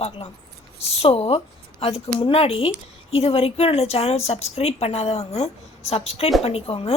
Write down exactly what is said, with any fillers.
பார்க்கலாம். ஸோ அதுக்கு முன்னாடி இது வரைக்கும் என்னோடய சேனல் சப்ஸ்கிரைப் பண்ணாதவங்க சப்ஸ்கிரைப் பண்ணிக்கோங்க.